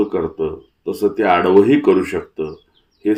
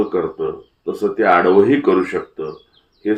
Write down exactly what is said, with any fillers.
करतं तसं ते आडवंही करू शकतं. हे